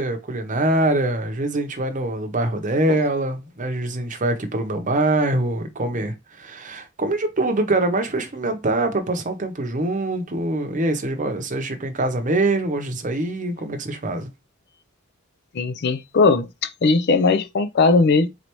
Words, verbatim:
culinária. Às vezes a gente vai no, no bairro dela, às vezes a gente vai aqui pelo meu bairro e come, come de tudo, cara. Mais pra experimentar, pra passar um tempo junto. E aí, vocês, go- vocês ficam em casa mesmo? Gostam de sair? Como é que vocês fazem? Sim, sim. Pô, a gente é mais pancada mesmo.